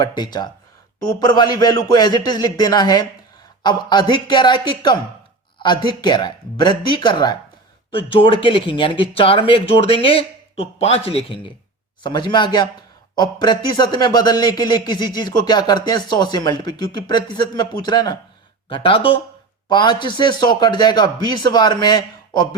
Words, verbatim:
बट्टे चार। तो ऊपर वाली वैल्यू को एज इट इज लिख देना है। अब अधिक कह रहा है कि कम, अधिक कह रहा है, वृद्धि कर रहा है, तो जोड़ के लिखेंगे, यानी कि चार में एक जोड़ देंगे तो पांच लिखेंगे। समझ में आ गया। और प्रतिशत में बदलने के लिए किसी चीज को क्या करते हैं, सौ से मल्टीप्लाई, क्योंकि प्रतिशत में पूछ रहा है ना, घटा दो, पांच से सौ कट जाएगा बीस बार में, और